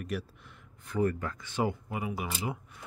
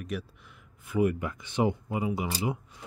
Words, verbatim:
get fluid back. So what I'm gonna do,